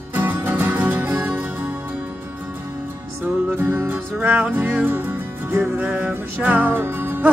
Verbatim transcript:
So look who's around you, give them a shout.